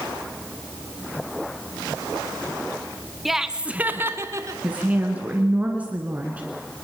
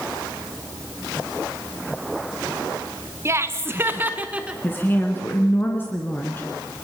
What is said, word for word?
Yes! His hands were enormously large.